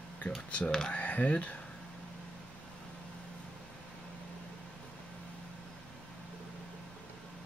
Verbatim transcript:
Got uh, head.